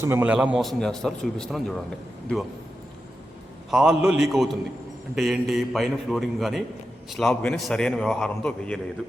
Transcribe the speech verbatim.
మిమ్మల్ని ఎలా మోసం చేస్తారో చూపిస్తున్నాను చూడండి. ఇదిగో హాల్లో లీక్ అవుతుంది అంటే ఏంటి, పైన ఫ్లోరింగ్ కానీ స్లాబ్ కానీ సరైన వ్యవహారంతో వేయలేదు.